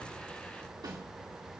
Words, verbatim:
(no speech)